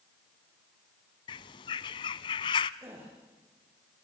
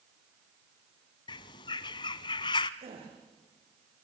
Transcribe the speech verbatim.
Good.